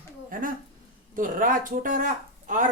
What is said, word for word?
है ना। तो रा छोटा रा